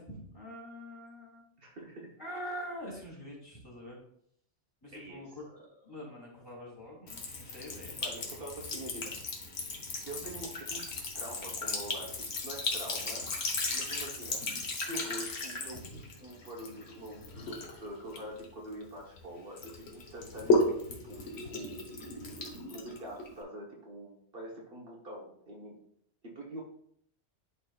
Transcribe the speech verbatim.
Ah, ah, assim uns gritos, estás a ver? Mas É tipo, isso. acor- mano, acordavas logo, não sei ideia. Olha, isso é aquela coisa que imagina. Eu tenho, eu tenho trauma com o elétrico. Não é trauma, mas imagina. Eu ouço um barulho do meu professor que eu já tipo quando eu ia para a escola. Eu tipo instantâneo, tipo, ligado, estás a ver? Tipo, parece tipo um botão em mim. Tipo, eu